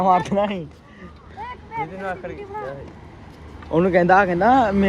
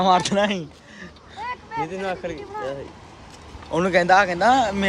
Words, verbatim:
ਮਾਰਨਾ ਸੀ ਇਹਦੇ ਨਾਲ ਆਖਰ ਉਹਨੂੰ ਕਹਿੰਦਾ ਕਹਿੰਦਾ